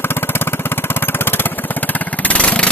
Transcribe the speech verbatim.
(no speech)